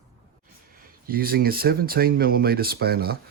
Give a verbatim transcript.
Using a seventeen millimeter spanner,